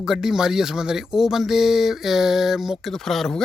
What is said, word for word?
ਗੱਡੀ ਮਾਰੀ ਇਸ ਬੰਦੇ ਨੇ, ਉਹ ਬੰਦੇ ਮੌਕੇ ਤੋਂ ਫਰਾਰ ਹੋ ਗਏ।